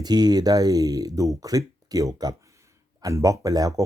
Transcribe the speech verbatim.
ที่ได้ดูคลิปเกี่ยวกับอันบ็อกไปแล้วก็